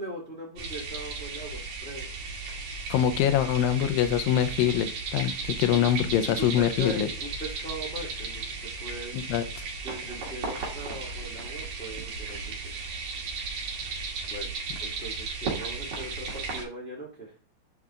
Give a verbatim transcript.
Una hamburguesa bajo el agua, breve. Como quiera, una hamburguesa sumergible. Tan, que quiero una hamburguesa sumergible. Un pescado más, que puede, exacto. Desde el cielo hasta bajo el agua, puede ser hamburguesa. Bueno, entonces, ¿qué? ¿Vamos a hacer otra partida mañana o qué?